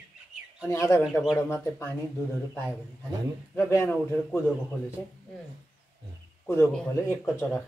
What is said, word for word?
अनि आधा घण्टाबाट मात्रै पानी दुधहरू पायो भने खाने र बिहान उठेर कोदोको खोले चाहिँ कोदोको खोले एक कचौरा